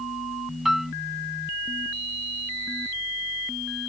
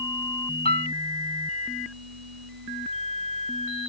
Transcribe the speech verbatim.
(no speech)